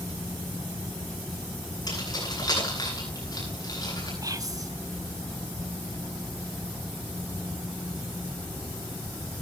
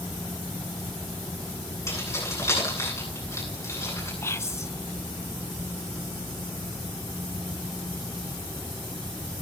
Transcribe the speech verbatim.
S